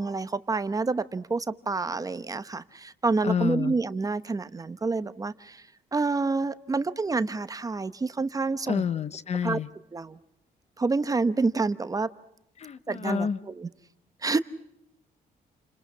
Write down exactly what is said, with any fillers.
อะไรเขาไป น่าจะแบบเป็นพวกสปา อะไรอย่างเงี้ยค่ะ ตอนนั้นเราก็ไม่ได้เออ มีอำนาจขนาดนั้น ก็เลยแบบว่า เอ่อ มันก็เป็นงานท้าทายที่ค่อนข้างสเออ ่งผลกับใชสุขภาพจิ่ ตเรา เพราะเป็นคาน เป็นการแบบว่า จัดการกับคเออ น